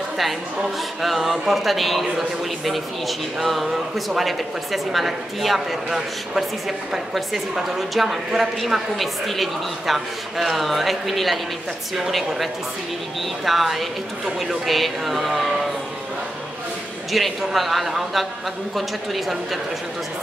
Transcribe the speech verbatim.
Il tempo uh, porta dei notevoli benefici, uh, questo vale per qualsiasi malattia, per qualsiasi, per qualsiasi patologia, ma ancora prima come stile di vita, uh, e quindi l'alimentazione, corretti stili di vita e, e tutto quello che uh, gira intorno a, a, ad un concetto di salute a trecentosessanta.